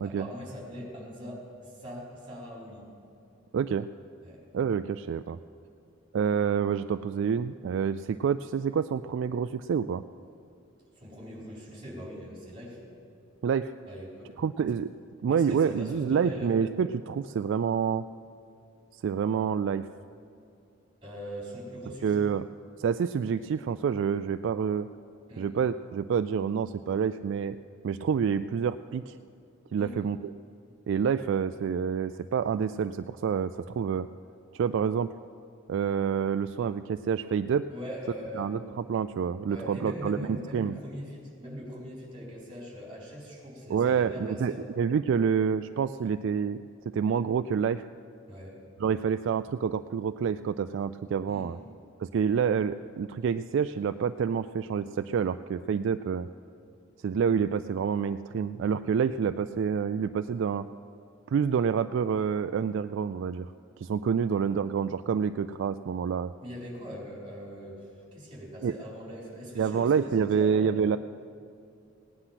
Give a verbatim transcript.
Ok. Apparemment, il s'appelait Hamza Sa Sahraoui. Ok. Ouais. Ah ouais, ok, je savais pas. Euh, ouais, je dois poser une. Euh, c'est quoi, tu sais, c'est quoi son premier gros succès ou pas? Son premier gros succès, bah oui, euh, c'est Life. Life. Life, Tu ouais. trouves, que- moi, ils- ouais, ils disent Félicitations, Life, mais est-ce que tu trouves c'est vraiment, c'est vraiment Life? Euh, son plus gros Parce succès? que c'est assez subjectif en soi. Je, je vais pas, re- je vais Hmm, pas, je vais pas dire non, c'est pas Life, mais, mais je trouve qu'il y a eu plusieurs pics qui l'a fait hmm, monter. Et Life, euh, c'est, euh, c'est pas un des seuls. C'est pour ça, euh, ça se trouve, euh, tu vois, par exemple, euh, le son avec S C H Fade Up, Ouais, ça, c'est un euh, autre tremplin, tu vois, le ouais. Et tremplin même, vers le même, le- même le mainstream. premier feat, même le premier feat avec S C H H S, je trouve, c'est- ça avait Ouais, bien mais, passé, c'est- hein. mais vu que le, je pense qu'il était, c'était moins gros que Life, Ouais. genre il fallait faire un truc encore plus gros que Life quand t'as fait un truc avant. euh. Hmm. Parce que là, le le truc avec S C H, il a pas tellement fait changer de statut, alors que Fade Up, euh, c'est là où il est passé vraiment mainstream. Alors que Life, il a passé, euh, il est passé d'un, plus dans les rappeurs euh, underground, on va dire, qui sont connus dans l'underground, genre comme les Keukra à ce moment-là. Mais il y avait quoi euh, euh, qu'est-ce qui avait passé Et, avant Life? Est-ce que et tu avant penses Life, qu'il est il y sorti avait, il y avant avait la, Life?